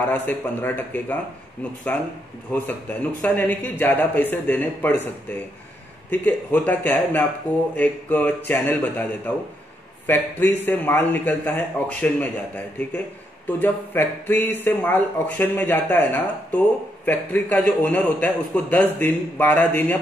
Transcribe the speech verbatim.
बारह से पंद्रह टक्के का नुकसान हो सकता है। नुकसान यानी कि ज्यादा पैसे देने पड़ सकते हैं। ठीक है, होता क्या है, मैं आपको एक चैनल बता देता हूँ। फैक्ट्री से माल निकलता है, ऑक्शन में जाता है। ठीक है, तो जब फैक्ट्री से माल ऑक्शन में जाता है ना, तो फैक्ट्री का जो ओनर होता है उसको दस दिन, बारह दिन या